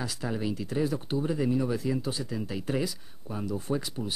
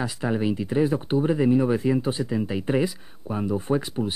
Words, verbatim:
hasta el veintitrés de octubre de mil novecientos setenta y tres, cuando fue expulsado